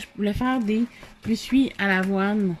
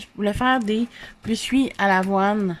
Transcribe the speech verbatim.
Je voulais faire des biscuits à l'avoine